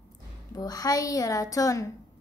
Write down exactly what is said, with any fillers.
بحيرة